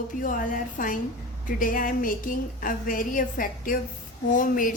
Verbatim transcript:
Hope you all are fine. Today I am making a very effective homemade